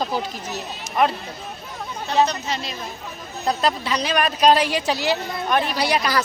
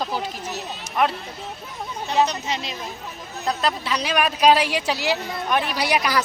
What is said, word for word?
Support कीजिए और तब तब धन्यवाद तब तब धन्यवाद कह रही है। चलिए और ये भैया कहाँ